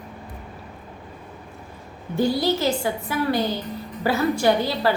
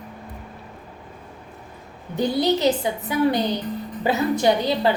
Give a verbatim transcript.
दिल्ली के सत्संग में ब्रह्मचर्य पर